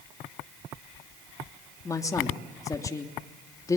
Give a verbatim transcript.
My son, said she, did